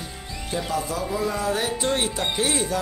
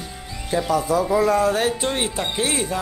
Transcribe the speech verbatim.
¿Qué pasó con la de esto? Y está aquí, ¿sabes?